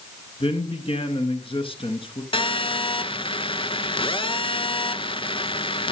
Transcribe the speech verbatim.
Then began an existence which